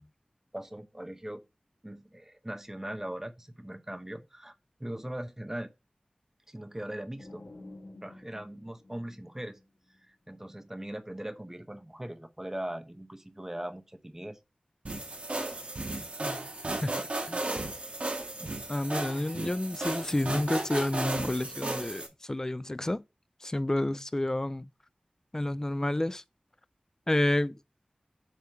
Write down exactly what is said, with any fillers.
Pasó a un colegio mm, nacional ahora, que es el primer cambio. No solo nacional, sino que ahora era mixto. Ah, éramos hombres y mujeres. Entonces también era aprender a convivir con las mujeres, lo cual era, en un principio me daba mucha timidez. Ah, mira, yo, yo no sé si nunca he estudiado en un colegio donde solo hay un sexo. Siempre he estudiado en en los normales. Eh,